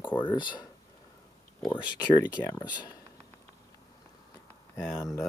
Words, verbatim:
recorders or security cameras. And uh,